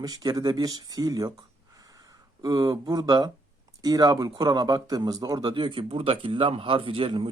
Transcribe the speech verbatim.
Geride bir fiil yok. Burada İrabul Kur'an'a baktığımızda orada diyor ki buradaki lam harfi celin